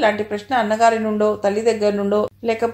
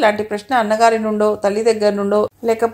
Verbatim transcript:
ఇలాంటి ప్రశ్న అన్నగారి నుండో తల్లి దగ్గర నుండో లేక